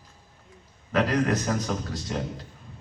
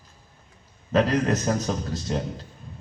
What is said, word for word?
That is the essence of Christianity.